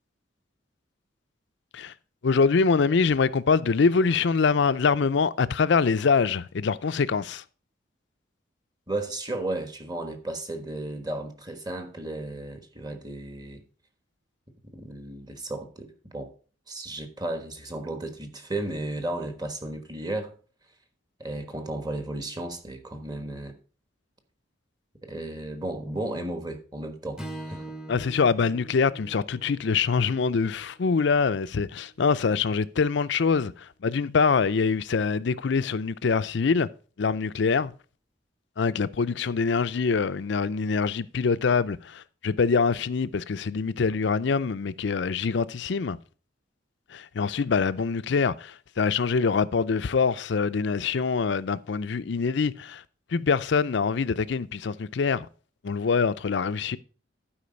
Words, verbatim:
Aujourd'hui, mon ami, j'aimerais qu'on parle de l'évolution de la- de l'armement à travers les âges et de leurs conséquences. Bah, c'est sûr, ouais, tu vois, on est passé de- d'armes très simples, euh, tu vois, des, des sortes de... Bon, j'ai pas les exemples en tête vite fait, mais là, on est passé au nucléaire, et quand on voit l'évolution, c'est quand même euh, euh, bon, bon et mauvais en même temps. Ah, c'est sûr, ah bah, le nucléaire, tu me sors tout de suite le changement de fou là. mais C'est... Non, ça a changé tellement de choses. Bah, d'une part, il y a eu, ça a découlé sur le nucléaire civil, l'arme nucléaire, hein, avec la production d'énergie, euh, une, une énergie pilotable, je vais pas dire infinie parce que c'est limité à l'uranium, mais qui est euh, gigantissime. Et ensuite, bah, la bombe nucléaire, ça a changé le rapport de force euh, des nations euh, d'un point de vue inédit. Plus personne n'a envie d'attaquer une puissance nucléaire. On le voit entre la Russie.